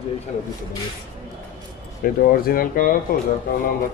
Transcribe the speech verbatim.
এইখানে দিতে পারি। এটা অরিজিনাল কালার তো, যার কারণে আমরা